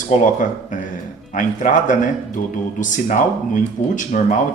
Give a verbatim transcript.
coloca é, a entrada, né, do, do, do sinal no input normal.